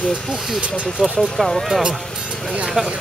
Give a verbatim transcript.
Puhtiut on tuossa, oot kaava, kaava.